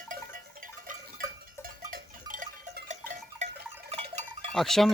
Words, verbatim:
Akşam